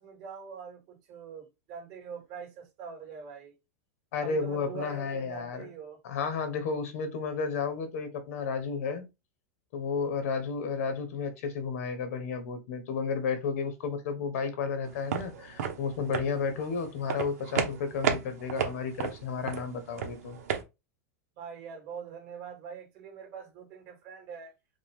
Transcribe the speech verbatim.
में जाऊँ और कुछ जानते ही हो प्राइस सस्ता हो जाए भाई। अरे अभी तो वो मैं अपना गोवा है गया था यार। जानते ही हो। हाँ हाँ, देखो उसमें तुम अगर जाओगे तो एक अपना राजू है। तो वो राजू राजू तुम्हें अच्छे से घुमाएगा बढ़िया बोट में। तुम अगर बैठोगे उसको, मतलब वो बाइक वाला रहता है ना, तुम उसमें बढ़िया बैठोगे और तुम्हारा वो पचास रुपये कम भी कर देगा हमारी तरफ से, हमारा नाम बताओगे तो। भाई यार बहुत धन्यवाद भाई, एक्चुअली मेरे पास दो तीन के फ्रेंड है,